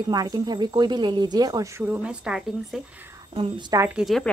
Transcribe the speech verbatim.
Marking fabric कोई भी ले लीजिए और शुरू में स्टार्टिंग से स्टार्ट कीजिए।